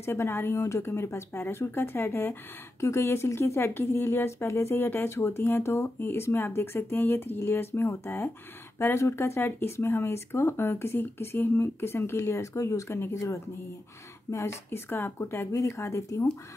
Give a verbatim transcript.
से बना रही हूँ, जो कि मेरे पास पैराशूट का थ्रेड है। क्योंकि ये सिल्की थ्रेड की थ्री लेयर्स पहले से ही अटैच होती हैं, तो इसमें आप देख सकते हैं ये थ्री लेयर्स में होता है पैराशूट का थ्रेड। इसमें हमें इसको किसी किसी किस्म की लेयर्स को यूज़ करने की ज़रूरत नहीं है। मैं इसका आपको टैग भी दिखा देती हूँ।